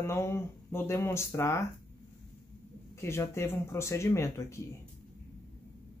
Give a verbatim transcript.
não, não demonstrar que já teve um procedimento aqui.